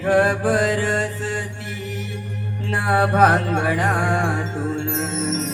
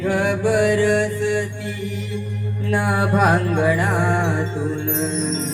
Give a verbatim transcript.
बरसती न भांगणातून